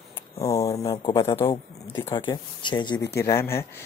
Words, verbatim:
और मैं आपको बताता हूँ दिखा के, छः जी बी की रैम है,